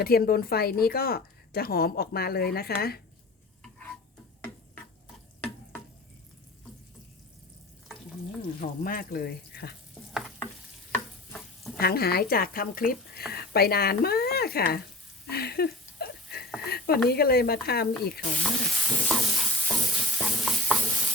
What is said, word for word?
กระเทียมโดนไฟนี่ก็จะหอมออกมาเลยนะคะหอมมากเลยค่ะห่างหายจากทำคลิปไปนานมากค่ะวันนี้ก็เลยมาทำอีกหอมมาก